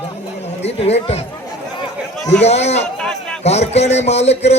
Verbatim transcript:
ಈಗ ಕಾರ್ಖಾನೆ ಮಾಲೀಕರ